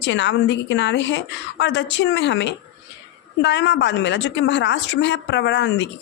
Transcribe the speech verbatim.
चेनाब नदी के किनारे है और दक्षिण में हमें दायमाबाद मेला जो कि महाराष्ट्र में है प्रवरा नदी के